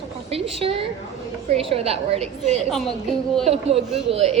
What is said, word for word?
Are you sure? Pretty sure that word exists. I'm gonna Google it. I'm gonna Google it.